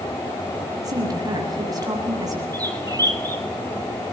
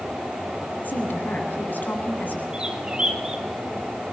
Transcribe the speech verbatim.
Seeing her, he was talking as if